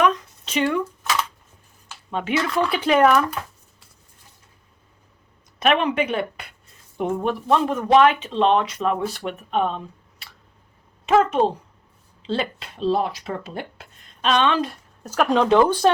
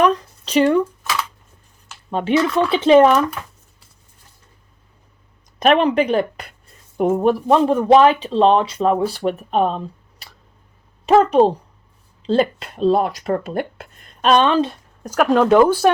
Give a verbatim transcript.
to my beautiful Cattleya Taiwan Big Lip, with one with white large flowers with um, purple lip, a large purple lip, and it's got no dose.